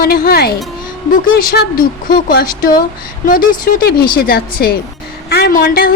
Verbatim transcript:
মনে হয় বুকের সব দুঃখ কষ্ট নদীর স্রোতে ভেসে যাচ্ছে, আর মনটা